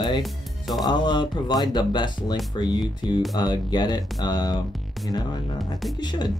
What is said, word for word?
Okay, so I'll uh, provide the best link for you to uh, get it, uh, you know, and uh, I think you should.